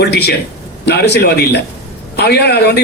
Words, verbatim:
Politician, நான் அரசியல்வாதி இல்லை. ஆகையால் அதை வந்து